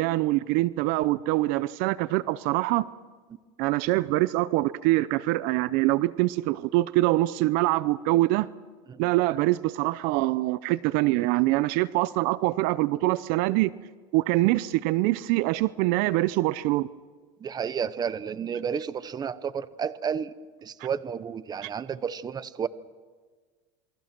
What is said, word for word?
والجرينتا بقى والجو ده، بس انا كفرقه بصراحه انا شايف باريس اقوى بكتير كفرقه. يعني لو جيت تمسك الخطوط كده ونص الملعب والجو ده، لا لا باريس بصراحه في حته ثانيه. يعني انا شايفها اصلا اقوى فرقه في البطوله السنه دي، وكان نفسي كان نفسي اشوف في النهايه باريس وبرشلونه. دي حقيقه فعلا، لان باريس وبرشلونه يعتبر اتقل سكواد موجود. يعني عندك برشلونه سكواد